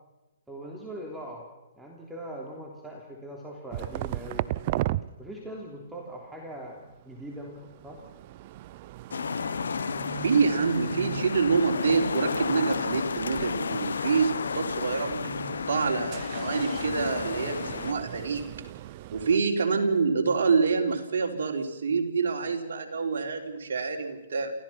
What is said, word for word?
طب بالنسبة للإضاءة، عندي كده لمبة سقف كده صفرا قديمة أوي، مفيش كده سبوتات أو حاجة جديدة ممكن تحطها؟ في يا عم، في تشيل اللمبة ديت وركب منها في بيت الموديل الجديد، في سبوتات صغيرة بتحطها على جوانب كده اللي هي بيسموها أبانيك، وفي كمان الإضاءة اللي هي المخفية في ظهر السرير دي لو عايز بقى جو هادي وشاعري وبتاع.